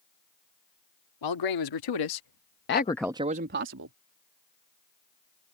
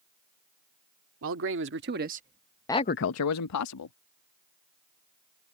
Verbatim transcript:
While grain was gratuitous, agriculture was impossible.